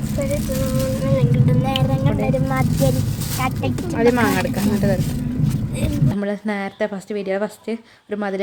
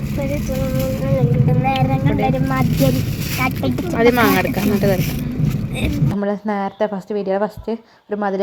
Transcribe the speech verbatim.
അത് മാങ്ങ എടുക്കാം എന്നിട്ട് തരാം. നമ്മൾ നേരത്തെ ഫസ്റ്റ് വീഡിയോ ഫസ്റ്റ് ഒരു മധുര